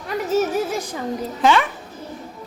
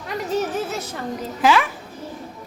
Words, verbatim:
আমি দিদিদের সঙ্গে। হ্যাঁ